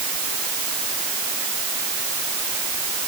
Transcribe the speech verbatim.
(no speech)